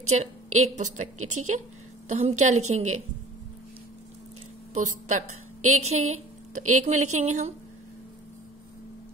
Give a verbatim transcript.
Picture एक पुस्तक की, ठीक है। तो हम क्या लिखेंगे, पुस्तक एक है ये, तो एक में लिखेंगे हम